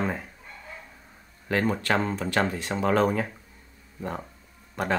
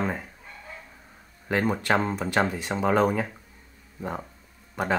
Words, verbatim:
này. Lên một trăm phần trăm thì xong bao lâu nhé. Đó, bắt đầu.